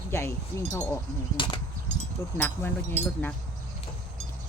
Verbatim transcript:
ใหญ่วิ่งเข้าออกเลยรถหนักมันรถใหญ่รถหนัก